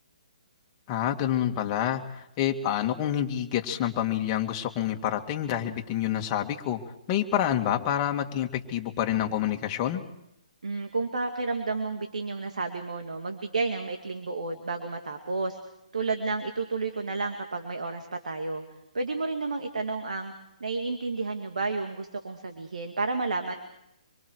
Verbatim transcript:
Ah, gano'n pala. Eh, paano kung hindi gets ng pamilya ang gusto kong iparating dahil bitin yun ang sabi ko? May paraan ba para maging epektibo pa rin ang komunikasyon? Hmm, kung pakiramdam mong bitin yung nasabi mo 'no, magbigay ng maikling buod bago matapos. Tulad ng itutuloy ko na lang kapag may oras pa tayo. Pwede mo rin namang itanong ang naiintindihan niyo ba yung gusto kong sabihin para malaman.